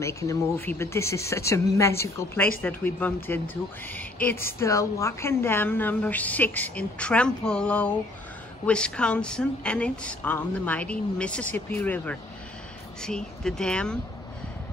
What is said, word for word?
making a movie, but this is such a magical place that we bumped into. It's the Lock and Dam number six in Trempealeau, Wisconsin, and it's on the mighty Mississippi River. See the dam?